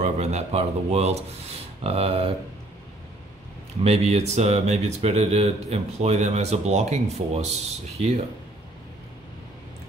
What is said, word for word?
over in that part of the world. Uh, maybe it's uh, maybe it's better to employ them as a blocking force here.